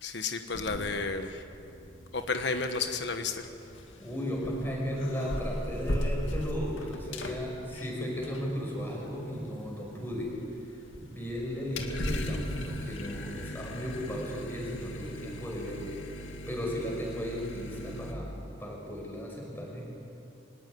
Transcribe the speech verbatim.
Sí, sí, pues la de Oppenheimer, no sé si la viste. Uy, Oppenheimer la traté de ver, pero sería, sí fue que se me cruzó algo y no, no pude. Vi el el inicio, digamos, sino que no estaba muy ocupado esos días y no tuve tiempo de verlo. Pero sí la tengo ahí en mi lista para, para poderla sentar.